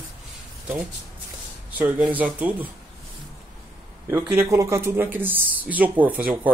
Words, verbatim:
Então, se organizar tudo, eu queria colocar tudo naqueles isopor, fazer o corte